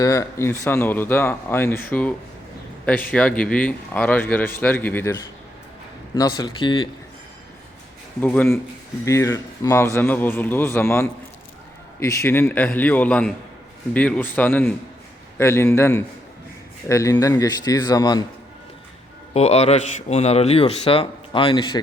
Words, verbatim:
Ve insanoğlu da aynı şu eşya gibi, araç gereçler gibidir. Nasıl ki bugün bir malzeme bozulduğu zaman işinin ehli olan bir ustanın elinden elinden geçtiği zaman o araç onarılıyorsa, aynı şekilde